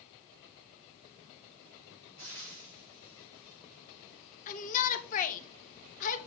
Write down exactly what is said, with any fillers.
I'm not afraid. I've